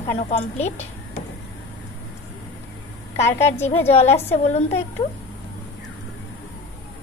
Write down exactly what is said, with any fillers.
মাখানো কমপ্লিট। কার কার জিভে জল আসছে বলুন তো একটু।